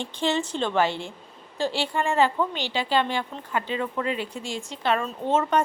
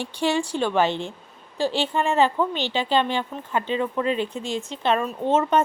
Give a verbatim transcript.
খেলছিল বাইরে। তো এখানে দেখো মেয়েটাকে আমি এখন খাটের ওপরে রেখে দিয়েছি, কারণ ওর